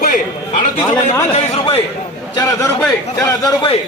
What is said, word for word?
अडतीस रुपये, पंचेचाळीस रुपये, चार हजार रुपये, चार हजार रुपये,